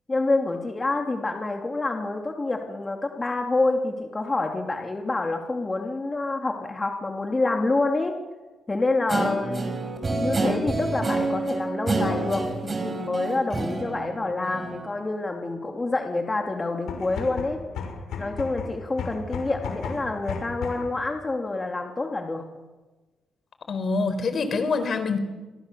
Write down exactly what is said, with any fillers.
Nhân viên của chị á, thì bạn này cũng là mới tốt nghiệp mà cấp ba thôi, thì chị có hỏi thì bạn ấy bảo là không muốn ờ, học đại học mà muốn đi làm luôn ý. Thế nên là như thế thì tức là bạn ấy có thể làm lâu dài được, thì chị mới ờ, đồng ý cho bạn ấy vào làm, thì coi như là mình cũng dạy người ta từ đầu đến cuối luôn ý. Nói chung là chị không cần kinh nghiệm, miễn là người ta ngoan ngoãn xong rồi là làm tốt là được. Ồ, thế thì cái nguồn hàng mình